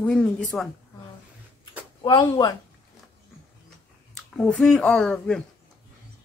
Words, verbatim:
Win me this one. One one. We'll finish all of them.